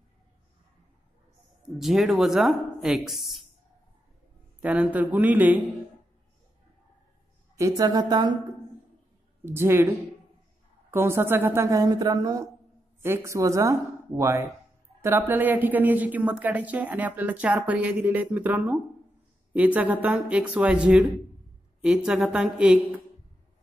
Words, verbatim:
Z वजा x, त्यानंतर गुणिले ए चा घातांक झेड कंसाचा घातांक आहे मित्रांनो एक्स वजा वाय। तर आपल्याला या ठिकाणी याची किंमत काढायची आहे आणि आपल्याला चार पर्याय दिलेले आहेत मित्रांनो। ए चा घातांक एक्स वाय झेड, ए चा घातांक एक,